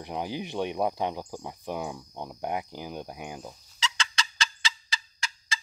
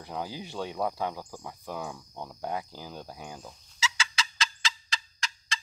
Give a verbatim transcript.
And I usually, a lot of times I put my thumb on the back end of the handle.